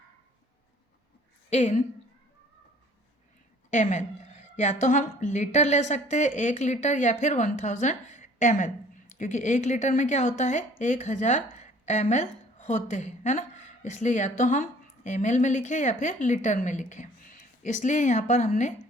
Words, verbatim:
इन M L. या तो हम लीटर ले सकते हैं, एक लीटर, या फिर वन थाउजेंड एम एल, क्योंकि एक लीटर में क्या होता है, एक हज़ार एम एल होते हैं, है ना। इसलिए या तो हम एम एल में लिखें या फिर लीटर में लिखें। इसलिए यहाँ पर हमने